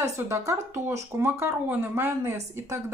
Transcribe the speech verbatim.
Сюда картошку, макароны, майонез и так далее.